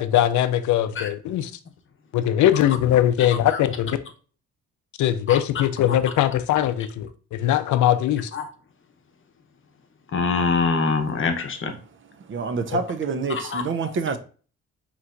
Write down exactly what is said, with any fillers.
the dynamic of the East with the injuries and everything, I think that they should, they should get to another conference final this year, if not come out the East. Mm, interesting. You know, on the topic of the Knicks, you know, one thing I